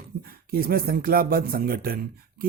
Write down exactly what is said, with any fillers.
कि इसमें श्रृंखलाबद्ध संगठन